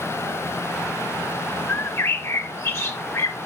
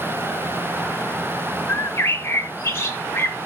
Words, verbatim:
(no speech)